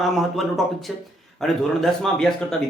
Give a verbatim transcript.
આ મહત્વનો ટોપિક છે અને ધોરણ દસ માં અભ્યાસ કરતા